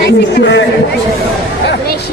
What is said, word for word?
Sister